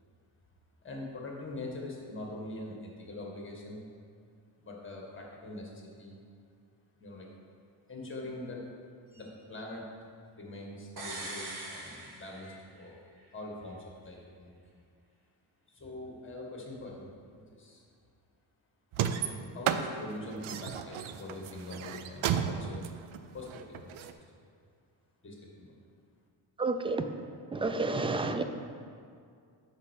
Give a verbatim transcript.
And protecting nature is not only an ethical obligation but a practical necessity. You know, like ensuring that the planet remains stable and balanced for all forms of life. So I have a question for you, which is how does pollution impact economic environment and culture perspective? Please continue. Okay. Okay. Okay. Yeah.